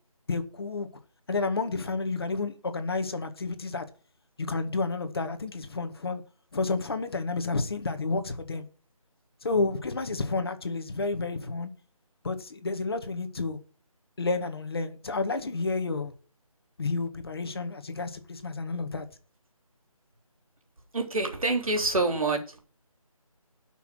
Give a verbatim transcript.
They cook, and then among the family, you can even organize some activities that you can do and all of that. I think it's fun. Fun for some family dynamics. I've seen that it works for them. So Christmas is fun. Actually, it's very very fun. But there's a lot we need to learn and unlearn. So I'd like to hear your view, preparation as regards to Christmas and all of that. Okay, thank you so much.